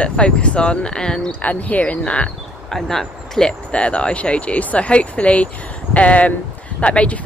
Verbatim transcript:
focus on and, and hearing that and that clip there that I showed you. So hopefully um, that made you feel